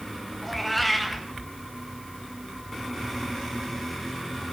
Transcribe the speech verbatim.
(no speech)